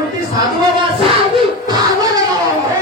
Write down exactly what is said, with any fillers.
साधू बाबा साधू